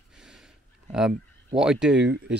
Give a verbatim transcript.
Um, what I do is